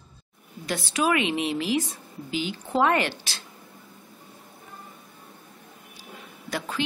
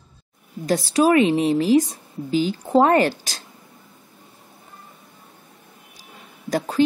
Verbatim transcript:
The story name is Be Quiet. The Queen